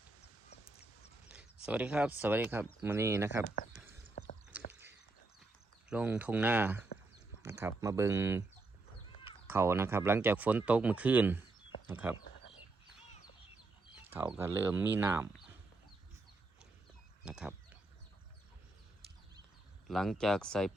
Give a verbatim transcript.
สวัสดีครับสวัสดีครับวันนี้นะครับลงทุ่งนานะครับมาเบิ่งเขานะครับหลังจากฝนตกเมื่อคืนนะครับเขาก็เริ่มมีน้ำนะครับหลังจากใส่